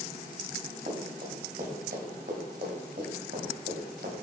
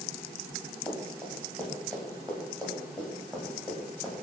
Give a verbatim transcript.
(no speech)